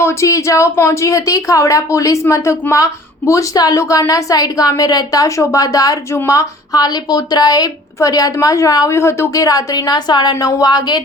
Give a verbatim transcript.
ઓછી ઈજાઓ પહોંચી હતી। ખાવડા પોલીસ મથકમાં ભુજ તાલુકાના સાઈડ ગામે રહેતા શોભાદાર જુમા હાલેપોત્રાએ ફરિયાદમાં જણાવ્યું હતું કે રાત્રિના સાડા નવ વાગે